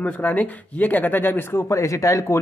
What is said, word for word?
मुस्कुराने, ये क्या कहता है जब इसके ऊपर एसिटाइल